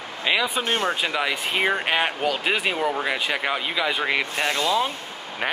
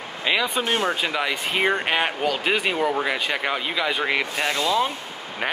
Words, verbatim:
and some new merchandise here at Walt Disney World we're going to check out. You guys are going to get to tag along.